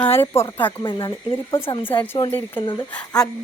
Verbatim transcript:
ആരെ പുറത്താക്കുമെന്നാണ് ഇവരിപ്പോൾ സംസാരിച്ചു കൊണ്ടിരിക്കുന്നത്.